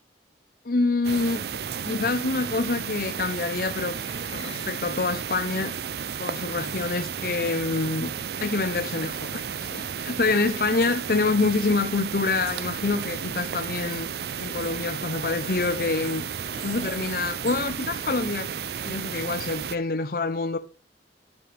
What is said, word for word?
Mm, quizás una cosa que cambiaría, pero respecto a toda España, todas sus regiones, que mm, hay que venderse mejor. O sea, que en España tenemos muchísima cultura, imagino que quizás también en Colombia os pasa parecido, que no se termina, bueno, quizás Colombia pienso que igual se vende mejor al mundo,